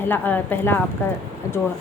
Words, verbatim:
पहला पहला आपका जो